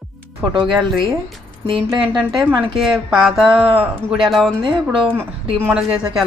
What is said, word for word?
Photo gallery. దీంట్లో ఏంటంటే మనకి పాత గుడి ఎలా ఉంది, ఇప్పుడు రీమోడల్ చేసాక